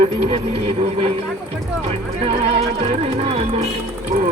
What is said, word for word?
ನೀರುವೆ